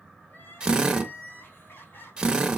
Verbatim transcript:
(no speech)